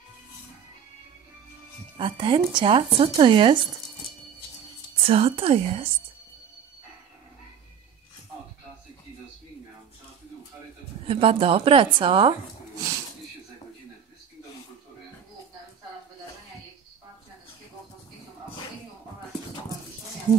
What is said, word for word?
A Tencia, co to jest? Co to jest? Chyba dobre, co?